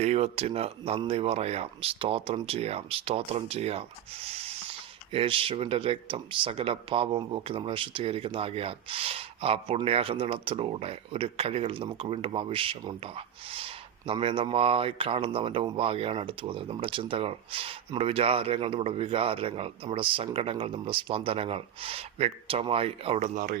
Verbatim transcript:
ദൈവത്തിന് നന്ദി പറയാം, സ്തോത്രം ചെയ്യാം, സ്തോത്രം ചെയ്യാം. യേശുവിൻ്റെ രക്തം സകല പാപവും പോക്കി നമ്മളെ ശുദ്ധീകരിക്കുന്ന ആകയാൽ ആ പുണ്യാഹനിണത്തിലൂടെ ഒരു കഴുകൽ നമുക്ക് വീണ്ടും ആവശ്യമുണ്ട്. നമ്മെ നന്നായി കാണുന്നവൻ്റെ മുമ്പാകെയാണ് അടുത്തു പോകുന്നത്. നമ്മുടെ ചിന്തകൾ, നമ്മുടെ വിചാരങ്ങൾ, നമ്മുടെ വികാരങ്ങൾ, നമ്മുടെ സങ്കടങ്ങൾ, നമ്മുടെ സ്പന്ദനങ്ങൾ വ്യക്തമായി അവിടുന്ന് അറിയും.